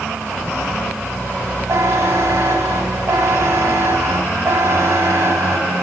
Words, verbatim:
(no speech)